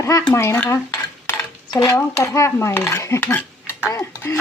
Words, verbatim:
กระทะใหม่นะคะฉลองกระทะใหม่